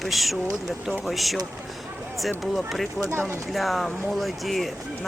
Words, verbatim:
Пишу для того, щоб це було прикладом для молоді